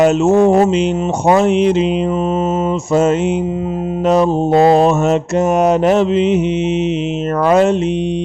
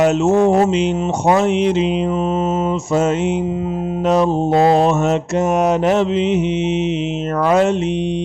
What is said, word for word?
فعلوا من خير فإن الله كان به عليما.